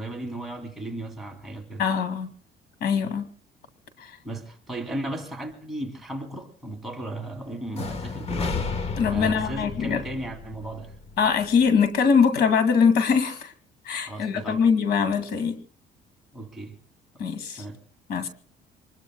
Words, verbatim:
الهوايه دي ان هو يقعد يكلمني مثلا عن حاجه وكده. اه. ايوه. بس طيب انا بس عندي امتحان بكره فمضطر اقوم اذاكر دلوقتي. آه ربنا بس لازم معاك نتكلم بجد. تاني عن الموضوع ده. اه اكيد نتكلم بكرة بعد الامتحان. خلاص يبقى اتفقنا. طمني بقى عملت ايه. اوكي. خلاص ماشي. سلام. مع السلامة.